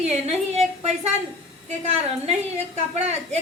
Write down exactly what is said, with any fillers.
नहीं एक पैसा के कारण, नहीं एक कपड़ा, एक